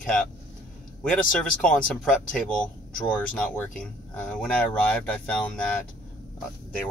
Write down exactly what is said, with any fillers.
cap. We had a service call on some prep table drawers not working. Uh, when I arrived, I found that uh, they were